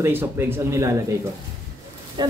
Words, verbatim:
trays of eggs ang nilalagay ko. Yan